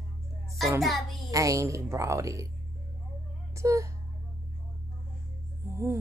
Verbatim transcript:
Some ain't brought it.